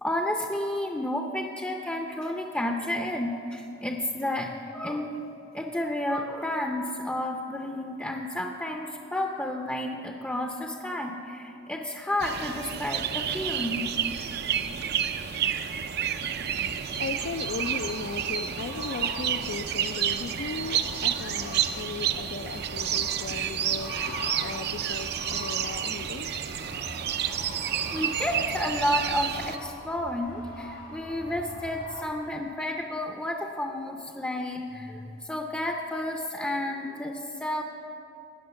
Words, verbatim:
Honestly, no picture can truly capture it. It's the in, ethereal dance of green and sometimes purple light across the sky. It's hard to describe the feeling. I can only imagine. I would like to go someday. Did you uh, any other activities while you were uh, besides Canada anything? We did a lot of exploring. We visited some incredible waterfalls like Sogak Falls and Selk